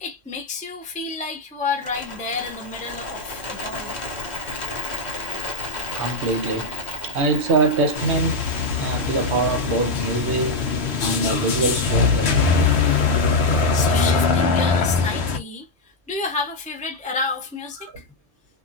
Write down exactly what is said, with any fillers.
It makes you feel like you are right there in the middle of it all. Completely. Uh, it's a testament uh, to the power of both music and the visual storytelling. So, shifting gears slightly, do you have a favorite era of music?